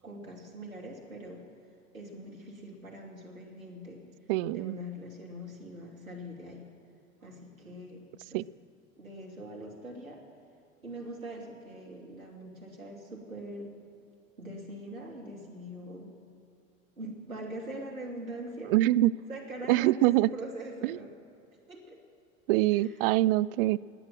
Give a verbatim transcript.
con casos similares, pero es muy difícil para un sobreviviente de Sí, una relación abusiva salir de ahí. Así que, sí, pues, de eso va la historia. Y me gusta eso, que la muchacha es súper decidida y decidió, válgase la redundancia, sacar adelante su proceso, ¿no? sí, ay no, qué,